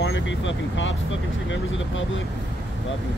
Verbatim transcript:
Wannabe fucking cops fucking treat members of the public. Fucking